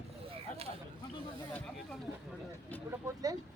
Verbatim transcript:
कुठं पोचले?